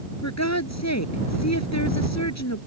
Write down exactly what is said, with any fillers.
For God's sake, see if there is a surgeon